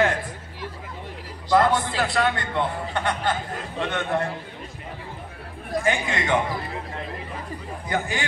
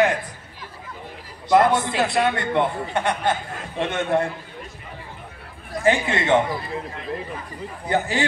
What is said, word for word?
Paar sind da schon mitmachen. Oder nein? Endkrieger. Ja,